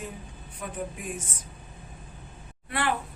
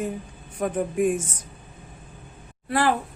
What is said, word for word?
for the base. Now